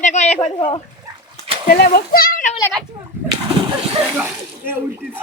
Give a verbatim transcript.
দেখো দেখো দেখো ছেলে বসে না বলে গাছ